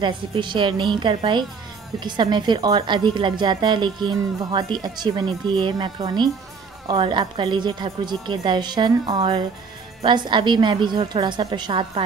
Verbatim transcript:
Recipe share नहीं कर पाई क्योंकि समय फिर और अधिक लग जाता है, लेकिन बहुत ही अच्छी बनी थी ये मैक्रोनी। और आप कर लीजिए ठाकुर जी के दर्शन। और बस अभी मैं भी थोड़ा सा प्रसाद